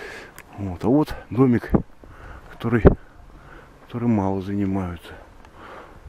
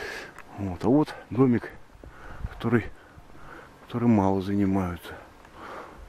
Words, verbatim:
Вот. А вот домик, который, который мало занимаются.